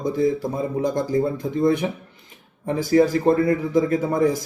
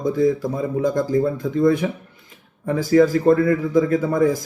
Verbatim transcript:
બાબતે તમારે મુલાકાત લેવાની થતી હોય છે અને સીઆરસી કોર્ડિનેટર તરીકે તમારે